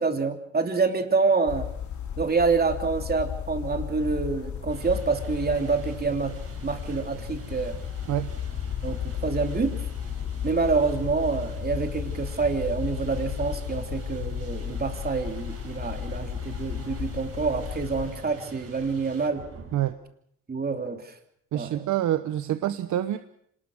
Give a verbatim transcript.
occasion. La deuxième mi-temps, euh, le Real il a commencé à prendre un peu de confiance parce qu'il y a Mbappé qui a mar- marqué le hat-trick, euh, Ouais. donc le troisième but. Mais malheureusement, euh, il y avait quelques failles euh, au niveau de la défense qui ont fait que le, le Barça il, il a, il a ajouté deux, deux buts encore. Après, ils ont un crack, c'est Lamine Yamal, Ouais. joueur. euh, pff, Mais je sais ouais. pas, euh, je sais pas si t'as vu.